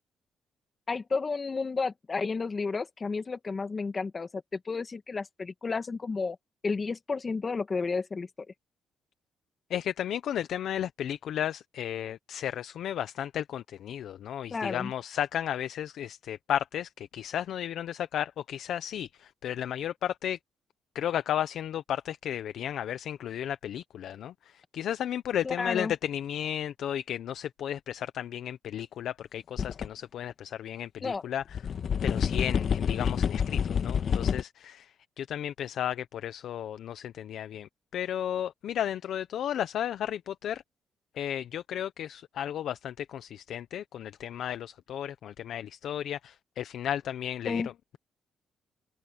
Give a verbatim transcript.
Hay todo un mundo a- ahí en los libros que a mí es lo que más me encanta. O sea, te puedo decir que las películas son como el diez por ciento de lo que debería de ser la historia. Es que también con el tema de las películas eh, se resume bastante el contenido, ¿no? Y Claro, digamos, sacan a veces este, partes que quizás no debieron de sacar o quizás sí, pero la mayor parte creo que acaba siendo partes que deberían haberse incluido en la película, ¿no? Quizás también por el tema del claro. entretenimiento y que no se puede expresar tan bien en película, porque hay cosas que no se pueden expresar bien en No, película, pero sí en, en, digamos, en escrito, ¿no? Entonces... Yo también pensaba que por eso no se entendía bien. Pero mira, dentro de todo la saga de Harry Potter, eh, yo creo que es algo bastante consistente con el tema de los actores, con el tema de la historia. El final también le sí. dieron,